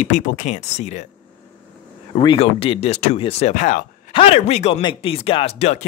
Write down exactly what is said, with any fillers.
People can't see that. Rigo did this to himself. How? How did Rigo make these guys duck him?